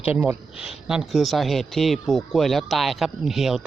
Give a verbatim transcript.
จนหมดนั่นคือสาเหตุที่ปลูกกล้วยแล้วตายครับเหี่ยว